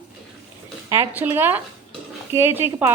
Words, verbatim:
యాక్చువల్గా కేజీకి పా